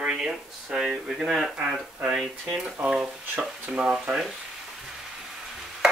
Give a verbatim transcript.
ingredients. So we're going to add a tin of chopped tomatoes.